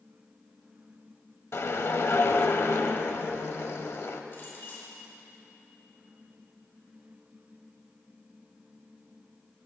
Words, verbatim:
(no speech)